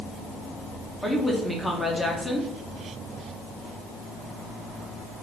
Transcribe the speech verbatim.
Are you with me, Comrade Jackson?